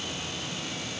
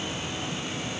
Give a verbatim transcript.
(no speech)